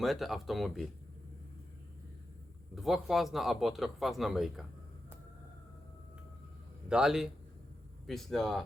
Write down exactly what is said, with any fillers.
Мити автомобіль. Двохфазна або трьохфазна мийка. Далі, після